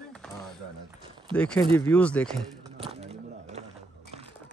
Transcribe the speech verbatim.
देखें जी व्यूज़ देखें,